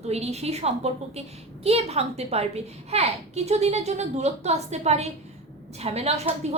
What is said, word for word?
তৈরি, সেই সম্পর্ককে কে ভাঙতে পারবে? হ্যাঁ, কিছুদিনের জন্য দূরত্ব আসতে পারে, ঝামেলা অশান্তি